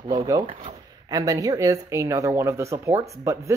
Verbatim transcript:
logo. And then here is another one of the supports, but this